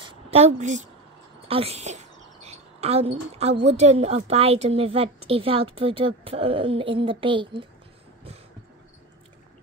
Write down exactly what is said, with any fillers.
That was, I, I, I wouldn't have bought them if, I, if I'd put them in the bin.